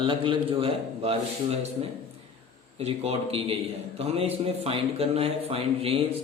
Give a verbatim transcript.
अलग अलग जो है बारिश जो है इसमें रिकॉर्ड की गई है। तो हमें इसमें फाइंड करना है, फाइंड रेंज